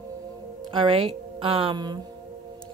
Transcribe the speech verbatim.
All right. Um,